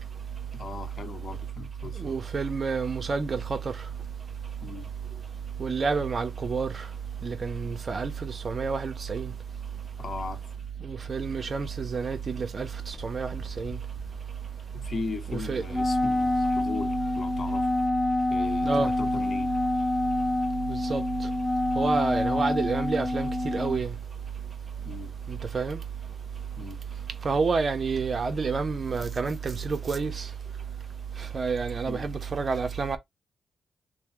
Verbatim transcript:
اه حلو برضه فيلم قصة. وفيلم مسجل خطر، مم. واللعبة مع الكبار اللي كان في ألف تسعمية واحد وتسعين، اه عارف. وفيلم شمس الزناتي اللي في ألف تسعمية واحد وتسعين. في فيلم وفي اسمه الغول لو تعرفه، اه تلاتة وتمانين. بالظبط. هو يعني هو عادل امام ليه افلام كتير قوي يعني، مم. انت فاهم. مم. فهو يعني عادل امام كمان تمثيله كويس، فيعني انا بحب اتفرج على افلام